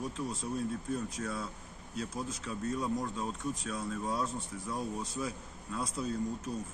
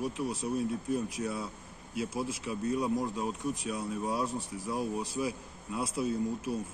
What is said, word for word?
Gotovo sa U N D P-om čija je podrška bila možda od krucijalne važnosti za ovo sve, nastavimo u tom